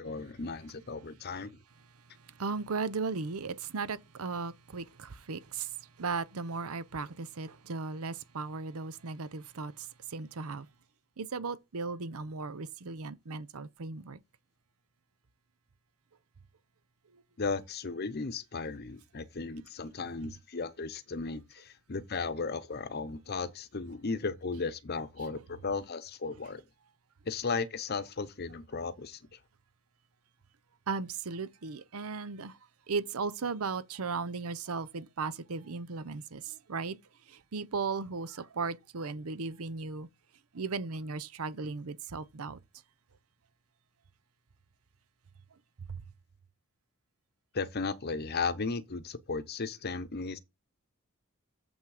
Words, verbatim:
your mindset over time? Um, gradually, it's not a, a quick fix, but the more I practice it, the less power those negative thoughts seem to have. It's about building a more resilient mental framework. That's really inspiring. I think sometimes we underestimate the power of our own thoughts to either hold us back or propel us forward. It's like a self-fulfilling prophecy. Absolutely. And it's also about surrounding yourself with positive influences, right? People who support you and believe in you, even when you're struggling with self doubt. Definitely, having a good support system is